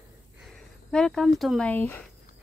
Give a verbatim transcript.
Welcome to my